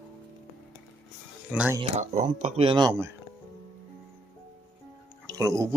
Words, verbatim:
なんや、わんぱくやな、お前。これ、おぶ